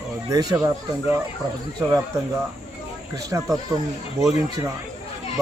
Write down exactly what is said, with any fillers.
దేశవ్యాప్తంగా ప్రపంచవ్యాప్తంగా కృష్ణతత్వం బోధించిన